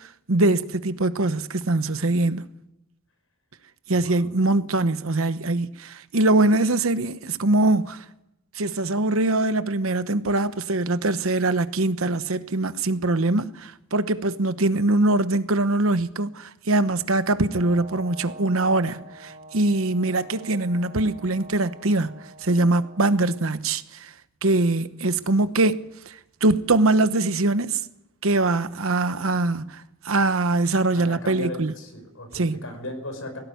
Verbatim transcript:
de este tipo de cosas que están sucediendo. Y así hay montones, o sea, hay, hay- Y lo bueno de esa serie es como, si estás aburrido de la primera temporada, pues te ves la tercera, la quinta, la séptima, sin problema, porque pues no tienen un orden cronológico y además cada capítulo dura por mucho una hora. Y mira que tienen una película interactiva, se llama Bandersnatch, que es como que tú tomas las decisiones que va a, a a desarrollar la A cambiar el, película. sí, ok, que Sí. cambian, o sea,